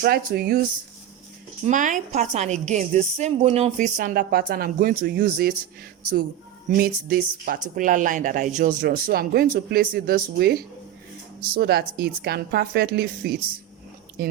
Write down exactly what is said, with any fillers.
try to use my pattern again, the same bunion fit sander pattern. I'm going to use it to meet this particular line that I just drawn. So I'm going to place it this way so that it can perfectly fit